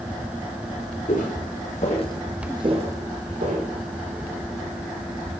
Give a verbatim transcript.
(no speech)